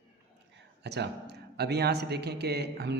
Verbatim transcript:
अच्छा, अभी यहाँ से देखें कि हम